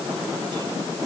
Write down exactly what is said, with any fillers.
(no speech)